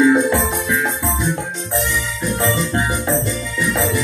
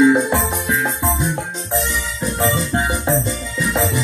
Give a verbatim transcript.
(no speech)